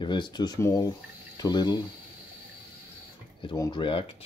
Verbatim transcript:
If it's too small, too little, it won't react.